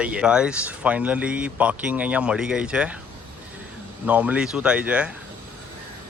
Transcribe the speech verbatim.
Guys finally parking અહીંયા મળી ગઈ છે. નોર્મલી શું થાય છે,